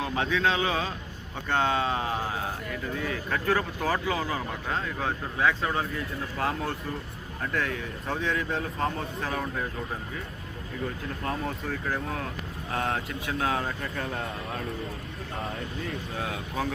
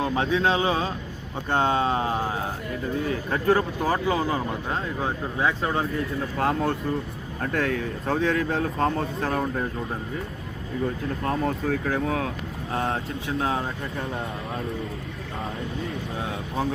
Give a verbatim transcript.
మదీనాలో ఒక ఏంటది ఖర్జూరపు తోటలో ఉన్నాం అనమాట. ఇక్కడ రిలాక్స్ అవ్వడానికి చిన్న ఫామ్ హౌస్, అంటే సౌదీ అరేబియాలో ఫామ్ హౌసెస్ ఎలా ఉంటాయో చూడడానికి ఇక చిన్న ఫామ్ హౌస్. ఇక్కడేమో చిన్న చిన్న రకరకాల వాళ్ళు ఏంటది కొంగ